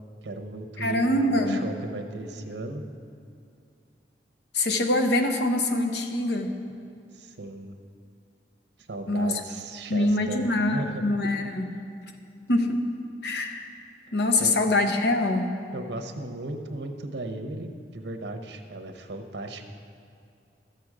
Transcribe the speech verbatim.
Quero muito ir Caramba! no show que vai ter esse ano. Você chegou a ver na formação antiga? Sim, Nossa, saudades nem Chester. imaginava como era. Nossa, Eu, saudade real. eu gosto muito, muito da Emily, de verdade. Ela é fantástica.